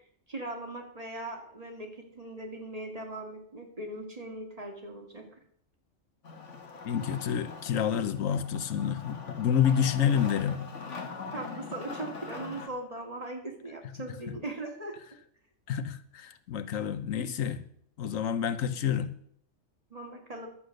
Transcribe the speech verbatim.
kiralamak veya memleketinde binmeye devam etmek benim için en iyi tercih olacak. En kötü kiralarız bu hafta sonu. Bunu bir düşünelim derim. Hafta sonu çok planımız oldu ama hangisini yapacağız bilmiyorum. Bakalım. Neyse. O zaman ben kaçıyorum. Tamam bakalım.